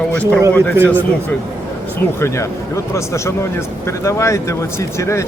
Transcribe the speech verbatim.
Ось проводяться слухання. І от просто, шановні, передавайте оці ті речі.